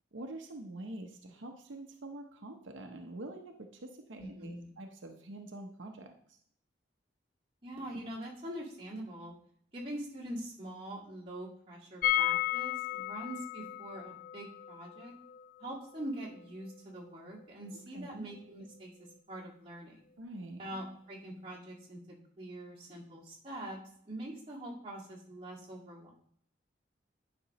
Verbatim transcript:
What are some ways to help students feel more confident and willing to participate in these Mhm. types of hands on projects? Yeah, you know, that's understandable. Giving students small, low pressure practice runs before a big project helps them get used to the work and see that Okay, making mistakes is part of learning. right. Now, breaking projects into clear, simple steps makes the whole process less overwhelming.